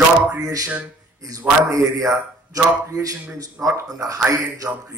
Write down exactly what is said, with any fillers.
job creation is one area. Job creation means not on the high-end job creation.